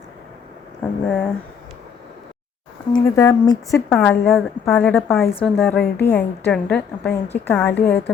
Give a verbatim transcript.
അത് അങ്ങനെ ഇതാ മിക്സഡ് പാല പാലയുടെ പായസം എന്താ റെഡി ആയിട്ടുണ്ട്. അപ്പോൾ എനിക്ക് കാലുമായിട്ട്